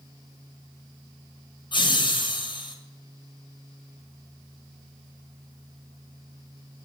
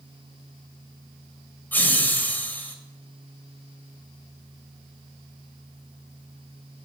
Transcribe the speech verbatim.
(no speech)